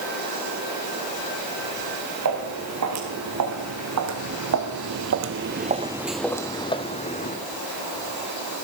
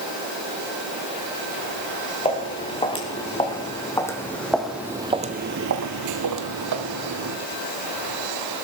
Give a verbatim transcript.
(no speech)